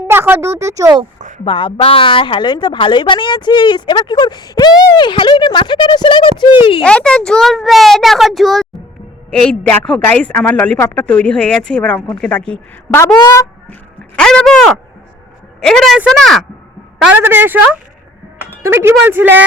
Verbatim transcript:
দেখো দুটো চোখ। বাবা হ্যালোইন তো ভালোই বানিয়েছিস, এবার কি করবি? এই হ্যালোইনের মাথা কেন সেলাই করছিস? এটা ঝুলবে, দেখো ঝুল। এই দেখো গাইস আমার ললিপপটা তৈরি হয়ে গেছে। এবার অঙ্কনকে ডাকি। বাবু, এই বাবু এখানে এসো না, তাড়াতাড়ি এসো। তুমি কি বলছিলে?